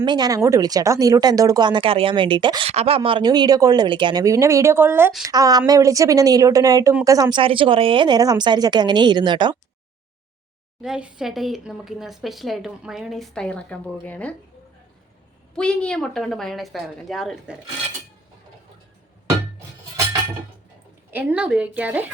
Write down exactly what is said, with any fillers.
അമ്മയെ ഞാൻ അങ്ങോട്ട് വിളിച്ചേട്ടോ നീലൂട്ട എന്തോ കൊടുക്കുകയെന്നൊക്കെ അറിയാൻ വേണ്ടിയിട്ട്. അപ്പോൾ അമ്മ പറഞ്ഞു വീഡിയോ കോളിൽ വിളിക്കാൻ. പിന്നെ വീഡിയോ കോളിൽ അമ്മയെ വിളിച്ച് പിന്നെ നീലൂട്ടനായിട്ടും ഒക്കെ സംസാരിച്ച് കുറേ നേരം സംസാരിച്ചൊക്കെ അങ്ങനെ ഇരുന്നു കേട്ടോ. ഗൈസ് ചേട്ടായി നമുക്കിന്ന് സ്പെഷ്യലായിട്ടും മയോണൈസ് തയ്യാറാക്കാൻ പോവുകയാണ്. പുഴുങ്ങിയ മുട്ട കൊണ്ട് മയോണൈസ് തയ്യാറാക്കാം. ജാറ് എടുത്തുതരാം. എണ്ണ ഉപയോഗിക്കാതെ